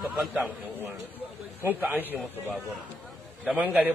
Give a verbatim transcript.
ka kwanta ma yan uwa kun ka an shi musu babur da mangare